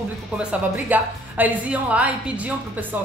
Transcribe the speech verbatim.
público começava a brigar, aí eles iam lá e pediam pro pessoal